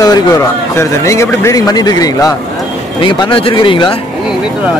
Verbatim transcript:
வரைக்கும் வரும். சரி சரி. நீங்கள் எப்படி ப்ரீடிங் பண்ணிட்டு இருக்கிறீங்களா? நீங்கள் பண்ண வச்சுருக்கிறீங்களா?